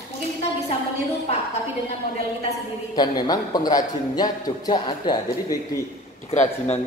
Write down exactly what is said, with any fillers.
Mungkin kita bisa meniru Pak, tapi dengan model kita sendiri. Dan memang pengrajinnya Jogja ada, jadi di, di, di kerajinan